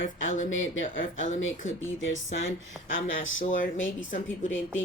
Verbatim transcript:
earth element. Their earth element could be their sun. I'm not sure. Maybe some people didn't think